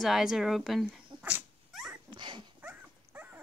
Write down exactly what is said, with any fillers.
His eyes are open.